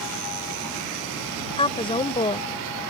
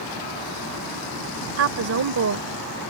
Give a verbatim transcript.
Papa's on board.